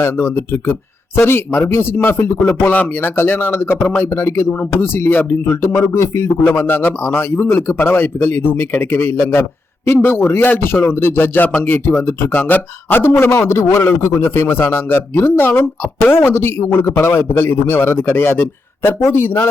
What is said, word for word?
இருந்து வந்துட்டு இருக்கு. சரி, மறுபடியும் சினிமா ஃபீல்டுக்குள்ள போலாம், ஏன்னா கல்யாணம் ஆனதுக்கு அப்புறமா இப்ப நடிக்கிறது ஒன்றும் புதுசு இல்லையா அப்படின்னு சொல்லிட்டு மறுபடியும் ஃபீல்டுக்குள்ள வந்தாங்க. ஆனா இவங்களுக்கு பட வாய்ப்புகள் எதுவுமே கிடைக்கவே இல்லைங்க. பின்பு ஒரு ரியாலிட்டி ஷோல வந்துட்டு ஜட்ஜா பங்கேற்றி வந்துட்டு இருக்காங்க. அது மூலமா வந்துட்டு ஓரளவுக்கு கொஞ்சம் ஃபேமஸ் ஆனாங்க. இருந்தாலும் அப்பவும் வந்துட்டு இவங்களுக்கு பட வாய்ப்புகள் எதுவுமே வர்றது கிடையாது. தற்போது இதனால